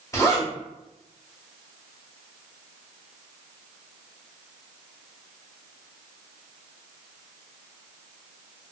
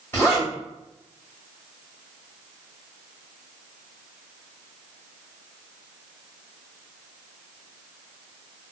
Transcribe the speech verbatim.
(no speech)